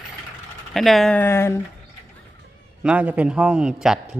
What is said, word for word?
แดนน่าจะเป็นห้องจัด